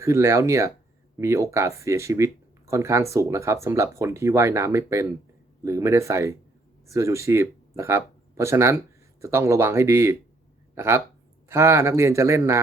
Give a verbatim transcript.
ขึ้นแล้วเนี่ยมีโอกาสเสียชีวิตค่อนข้างสูงนะครับสำหรับคนที่ว่ายน้ำไม่เป็นหรือไม่ได้ใส่เสื้อชูชีพนะครับเพราะฉะนั้นจะต้องระวังให้ดีนะครับถ้านักเรียนจะเล่นน้ำ